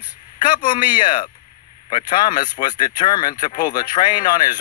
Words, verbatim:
Couple me up. But Thomas was determined to pull the train on his